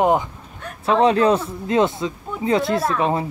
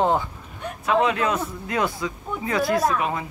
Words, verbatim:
哦，超过六十六十六七十公分。